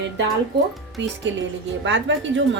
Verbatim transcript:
दाल को पीस के ले लीजिए। बाद बाकी जो